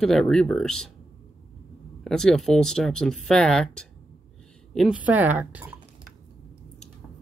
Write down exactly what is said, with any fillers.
Look at that reverse. That's got full stops. In fact, in fact,